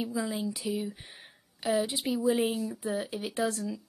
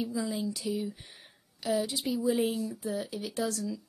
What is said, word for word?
be willing to uh, just be willing that if it doesn't